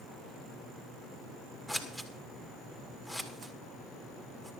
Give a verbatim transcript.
(no speech)